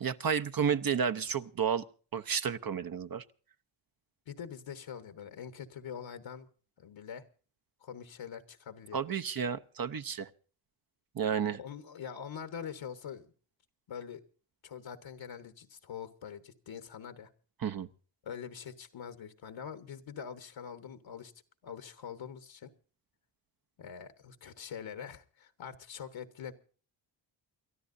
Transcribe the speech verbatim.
Yapay bir komedi değil abi. Biz çok doğal akışta bir komedimiz var. Bir de bizde şey oluyor, böyle en kötü bir olaydan bile komik şeyler çıkabiliyor. Tabii ki ya. Tabii ki. Yani On, ya onlar da öyle şey olsa, böyle çoğu zaten genelde cid, soğuk, böyle ciddi insanlar ya. hı hı. Öyle bir şey çıkmaz büyük ihtimalle, ama biz bir de alışkan oldum, alıştık, alışık olduğumuz için eee, kötü şeylere artık çok etkile